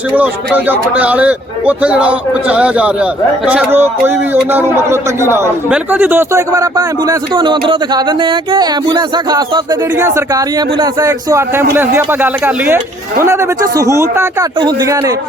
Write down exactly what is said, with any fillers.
Civil hospital ਜਾਂ ਪਟਿਆਲੇ ਉੱਥੇ ਜਿਹੜਾ ਪਹੁੰਚਾਇਆ ਜਾ ਰਿਹਾ ਤਾਂ ਜੋ ਕੋਈ ਵੀ ਉਹਨਾਂ ਨੂੰ ਮਤਲਬ ਤੰਗੀ ਨਾ ਆਵੇ। ਬਿਲਕੁਲ ਜੀ ਦੋਸਤੋ, ਇੱਕ ਵਾਰ ਆਪਾਂ ਐਂਬੂਲੈਂਸ ਤੁਹਾਨੂੰ ਅੰਦਰੋਂ ਦਿਖਾ ਦਿੰਦੇ ਆ ਕਿ ਐਂਬੂਲੈਂਸਾਂ ਖਾਸ ਤੌਰ ਤੇ ਜਿਹੜੀਆਂ ਸਰਕਾਰੀ ਐਂਬੂਲੈਂਸਾਂ ਇੱਕ ਸੌ ਅੱਠ ਐਂਬੂਲੈਂਸ ਦੀ ਆਪਾਂ ਗੱਲ ਕਰ ਲਈਏ ਉਹਨਾਂ ਦੇ ਵਿੱਚ ਸਹੂਲਤਾਂ ਘੱਟ ਹੁੰਦੀਆਂ ਨੇ।